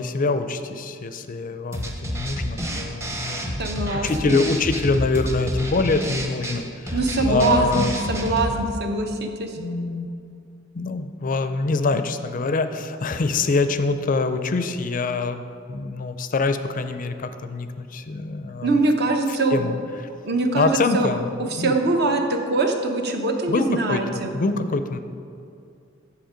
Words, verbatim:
Себя учитесь, если вам это не нужно. То учителю, учителю, наверное, тем более это не нужно. Ну, согласна, а, согласна, согласитесь. Ну, не знаю, честно говоря. Если я чему-то учусь, я ну, стараюсь, по крайней мере, как-то вникнуть. Ну, мне кажется, у, мне кажется у всех бывает такое, что вы чего-то не знаете. Был какой-то